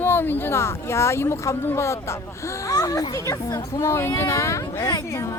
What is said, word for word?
고마워 민준아. 야 이모 감동받았다. 어, 고마워 민준아.